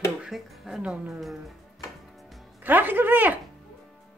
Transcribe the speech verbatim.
perfect. En dan uh, krijg ik het weer.